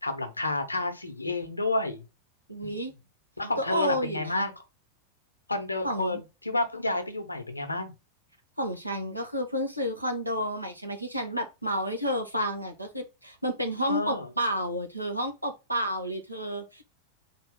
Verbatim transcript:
ทำหลังคาทาสีเองด้วยอุ้ยแล้วของเธอเป็นไงบ้างคอนโดคนที่ว่าเพิ่งย้ายไปอยู่ใหม่เป็นไงบ้างของฉันก็คือเพิ่งซื้อคอนโดใหม่ใช่ไหมที่ฉันแบบเมาให้เธอฟังอ่ะก็คือมันเป็นห้องเปล่าๆอ่ะเธอห้องเปล่าๆเลยเธอ